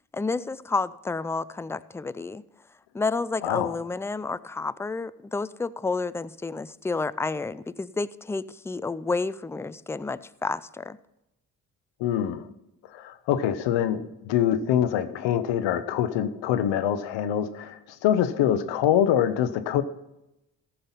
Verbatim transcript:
And this is called thermal conductivity. Metals like Wow. aluminum or copper, those feel colder than stainless steel or iron because they take heat away from your skin much faster. Hmm. Okay, so then do things like painted or coated coated metals handles still just feel as cold, or does the coat